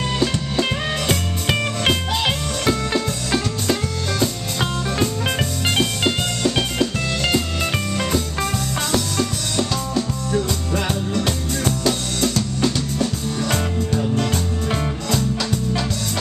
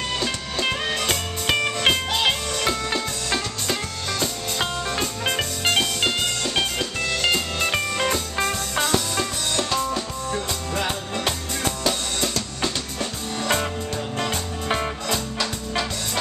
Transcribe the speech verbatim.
(no speech)